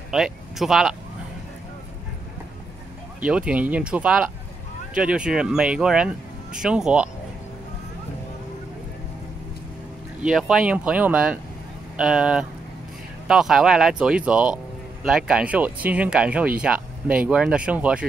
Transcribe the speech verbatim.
哎，出发了，游艇已经出发了，这就是美国人生活。也欢迎朋友们，呃，到海外来走一走，来感受，亲身感受一下美国人的生活是。